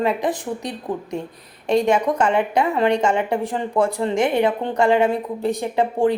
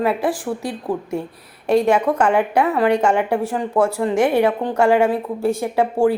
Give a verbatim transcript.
একটা সুতির কুর্তি। এই দেখো কালারটা, আমার এই কালারটা ভীষণ পছন্দের। এরকম কালার আমি খুব বেশি একটা পরি